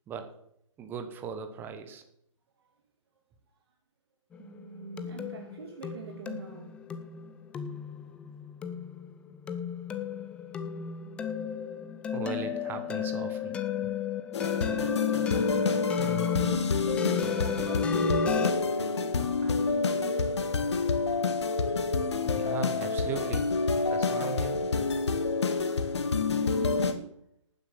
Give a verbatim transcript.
but good for the price. I'm confused between the two now. Well, it happens often. Yeah, absolutely. That's why I'm here.